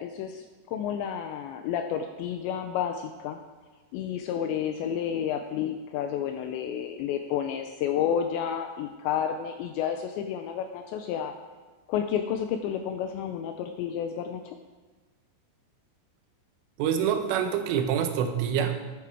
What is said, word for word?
Eso es como la, la tortilla básica y sobre esa le aplicas o bueno, le, le pones cebolla y carne y ya eso sería una garnacha. O sea, cualquier cosa que tú le pongas a una tortilla es garnacha. Pues no tanto que le pongas tortilla,